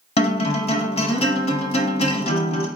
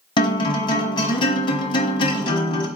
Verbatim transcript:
(no speech)